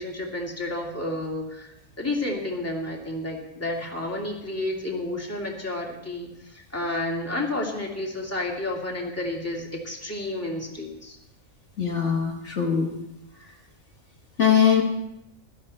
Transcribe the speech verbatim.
relationship instead of uh, resenting them. I think like that harmony creates emotional maturity, and unfortunately, society often encourages extreme instincts. Yeah, true. And